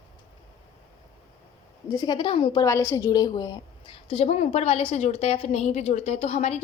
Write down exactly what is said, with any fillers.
जैसे कहते हैं ना हम ऊपर वाले से जुड़े हुए हैं, तो जब हम ऊपर वाले से जुड़ते हैं या फिर नहीं भी जुड़ते हैं तो हमारी